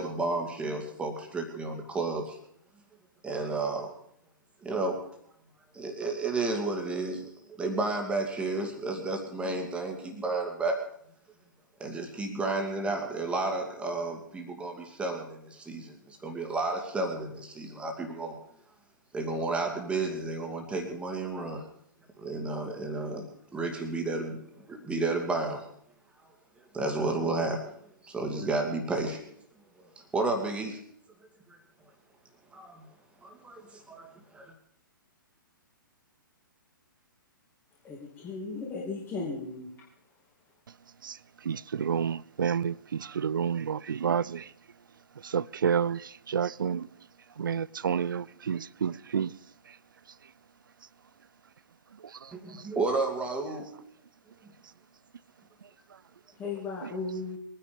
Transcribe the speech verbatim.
some bombshells to focus strictly on the clubs. And, uh, you know, it, it is what it is. They buying back shares. That's, that's the main thing. Keep buying them back and just keep grinding it out. There are a lot of uh, people going to be selling in this season. There's going to be a lot of selling in this season. A lot of people going to They're going to want out the business. They're going to want to take the money and run. And, uh, and uh, Ricks will be there, to, be there to buy them. That's what will happen. So you just got to be patient. What up, Big E? Eddie King, Eddie King. Peace to the room, family. Peace to the room, Wealthy Rising. What's up, Kels, Jacqueline? I mean, Antonio, peace, peace, peace. What up, Raul? Hey, Raul.